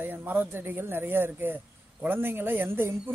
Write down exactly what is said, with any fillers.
மரச்செடிகள் நிறைய இருக்குது. குழந்தைங்கள எந்த இம்ப்ரூவ்